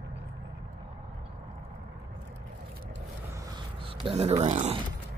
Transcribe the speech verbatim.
Spin it around.